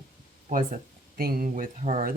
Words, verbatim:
was a thing with her.